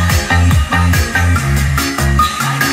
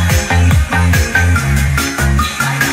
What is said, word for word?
(no speech)